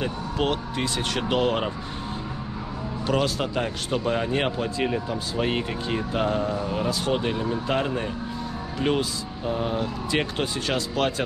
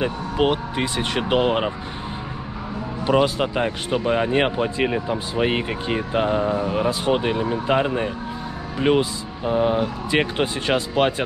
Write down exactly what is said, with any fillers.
по тысяче долларов. Просто так, чтобы они оплатили там свои какие-то расходы элементарные. Плюс э, те, кто сейчас платят